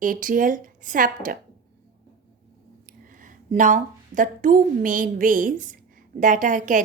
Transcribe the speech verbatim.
atrial septum. Now, the two main veins that are carrying